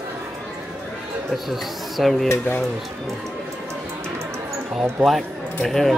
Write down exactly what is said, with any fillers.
This is seventy-eight dollars. All black for him.